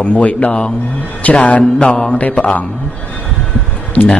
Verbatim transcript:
mùi đòn tràn đòn đây bọn nè